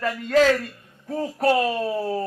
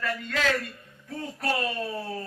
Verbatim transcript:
Danieli huko